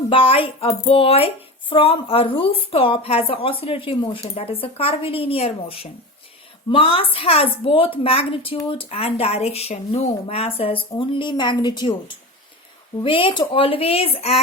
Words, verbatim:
by a boy from a rooftop has an oscillatory motion, that is a curvilinear motion. Mass has both magnitude and direction. No, mass has only magnitude. Weight always acts